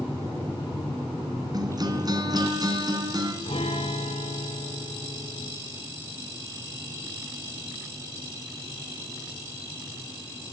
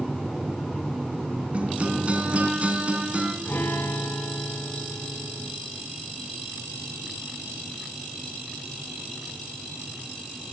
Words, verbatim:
(no speech)